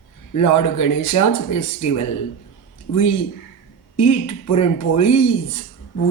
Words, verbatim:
Lord Ganesha's festival. We eat Puran Polis.